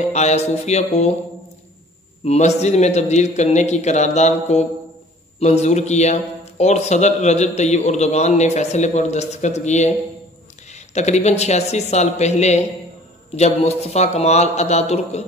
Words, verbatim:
आया सूफिया को मस्जिद में तब्दील करने की करारदाद को मंजूर किया और सदर रजब तैयब एर्दोगान ने फैसले पर दस्तखत किए। तकरीबन छियासी साल पहले जब मुस्तफ़ा कमाल अतातुर्क